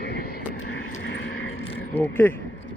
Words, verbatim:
okay